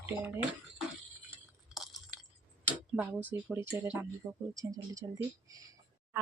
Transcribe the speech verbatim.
आड़े बाबू शोई पड़ी रांधि पकाऊे जल्दी जल्दी